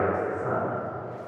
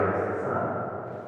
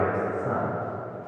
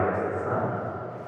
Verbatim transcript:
Sun.